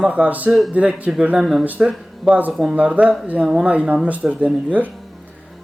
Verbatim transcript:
Ona karşı direkt kibirlenmemiştir. Bazı konularda yani ona inanmıştır deniliyor.